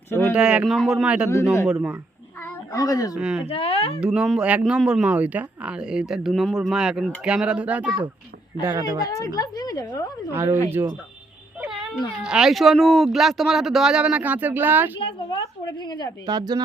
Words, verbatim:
ওটা এক নম্বর মা, এটা দু নম্বর মা। দু নম্বর এক নম্বর মা ওইটা, আর এইটা দু নম্বর মা। এখন ক্যামেরা ধরে আছে তো দেখাতে পারছে। আর ওই যে এই সোনু, গ্লাস তোমার হাতে দেওয়া যাবে না, কাঁচের গ্লাস, তার জন্য